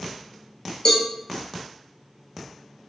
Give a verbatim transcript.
(no speech)